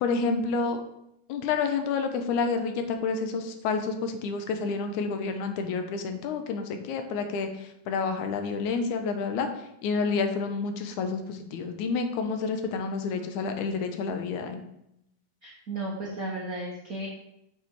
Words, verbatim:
Por ejemplo, un claro ejemplo de lo que fue la guerrilla, ¿te acuerdas esos falsos positivos que salieron que el gobierno anterior presentó, que no sé qué, para que, para bajar la violencia, bla, bla, bla, y en realidad fueron muchos falsos positivos? Dime cómo se respetaron los derechos a la- el derecho a la vida ahí. No, pues la verdad es que